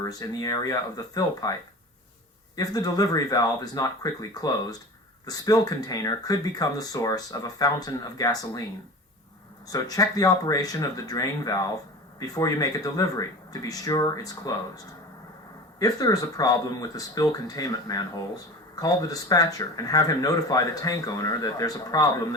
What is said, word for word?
in the area of the fill pipe. If the delivery valve is not quickly closed, the spill container could become the source of a fountain of gasoline. So check the operation of the drain valve before you make a delivery to be sure it's closed. If there is a problem with the spill containment manholes, call the dispatcher and have him notify the tank owner that there's a problem